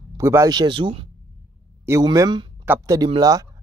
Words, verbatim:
Préparez chez vous et ou même capteur de là